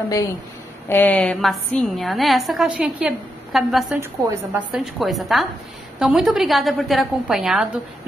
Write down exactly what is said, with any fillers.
também é, massinha, né? Essa caixinha aqui é, cabe bastante coisa, bastante coisa, tá? Então, muito obrigada por ter acompanhado.